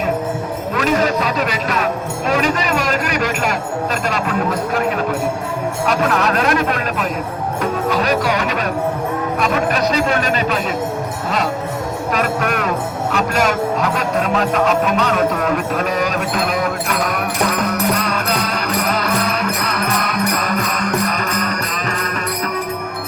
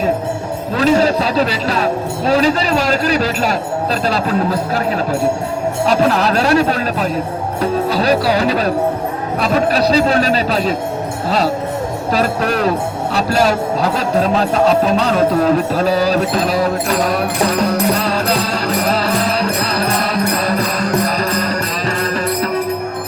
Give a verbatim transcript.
कोणी जर साधू भेटला, कोणी जरी वारकरी भेटला तर त्याला आपण नमस्कार केला पाहिजे, आपण आदराने बोललं पाहिजे. अहो कहोनी बघ, आपण कसंही बोललं नाही पाहिजे. हा तर तो आपल्या भागवत धर्माचा अपमान होतो. विठ्ठल विठ्ठल विठ्ठल